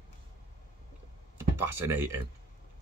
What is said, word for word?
Fascinating.